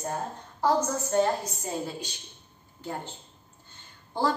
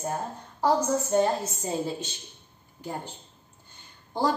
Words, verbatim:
abzas və ya hissə ilə iş gəlir. Ola